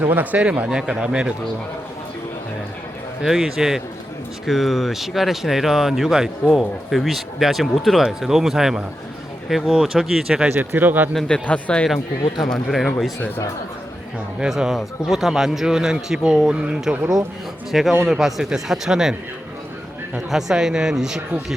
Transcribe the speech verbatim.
워낙 세일을 많이 하니까 라메르도. 네. 여기 이제 그 시가렛이나 이런 류가 있고 위, 내가 지금 못 들어가 있어요. 너무 사람이 많아. 그리고 저기 제가 이제 들어갔는데 닷사이랑 구보타 만주나 이런 거 있어요. 다. 어, 그래서 구보타 만주는 기본적으로 제가 오늘 봤을 때 사천 엔, 닷사이는 이십구 기